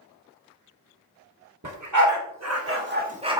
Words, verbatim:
(no speech)